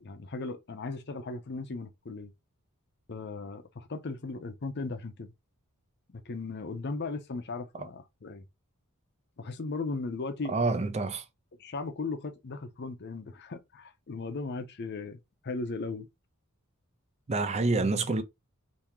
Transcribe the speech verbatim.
يعني الحاجه اللي انا عايز اشتغل حاجه فريلانسنج وانا في الكليه. ف- فاخترت الفري- الفرونت اند عشان كده. لكن قدام بقى لسه مش عارف اختار ايه. وحاسس برضه ان دلوقتي اه انت الشعب كله خد دخل فرونت اند. الموضوع ما عادش حلو زي الاول. ده حقيقة الناس كلها